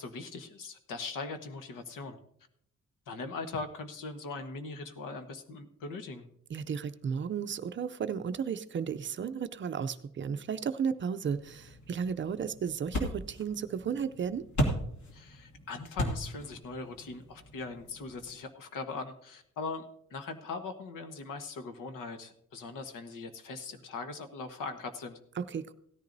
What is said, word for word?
so wichtig ist. Das steigert die Motivation. Wann im Alltag könntest du denn so ein Mini-Ritual am besten benötigen? Ja, direkt morgens oder vor dem Unterricht könnte ich so ein Ritual ausprobieren, vielleicht auch in der Pause. Wie lange dauert es, bis solche Routinen zur Gewohnheit werden? Anfangs fühlen sich neue Routinen oft wie eine zusätzliche Aufgabe an, aber nach ein paar Wochen werden sie meist zur Gewohnheit, besonders wenn sie jetzt fest im Tagesablauf verankert sind. Okay,